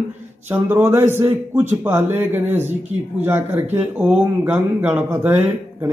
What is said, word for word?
चंद्रोदय से कुछ पहले गणेश जी की पूजा करके ओम गंग गणपतये